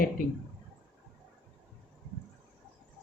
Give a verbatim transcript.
eighteen